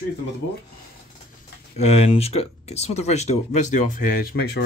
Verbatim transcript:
Retrieve the motherboard. And just got, get some of the residue, residue off here, just make sure